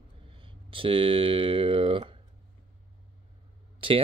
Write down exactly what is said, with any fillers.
to